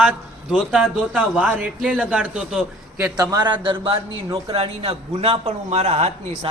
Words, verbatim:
હાથ ધોતા ધોતા વાર એટલે લગાડતો હતો કે તમારા દરબારની નોકરાણીના ગુના પણ હું મારા હાથની